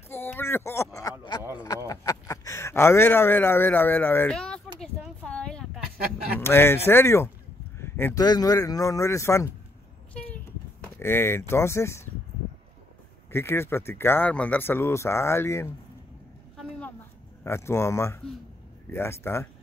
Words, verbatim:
A ver, a ver, a ver, a ver, a ver. Yo más porque estoy enfadado en la casa. ¿En serio? Entonces no eres, no, no eres fan. Sí. Eh, entonces, ¿qué quieres platicar? ¿Mandar saludos a alguien? A mi mamá. A tu mamá. Mm. Ya está.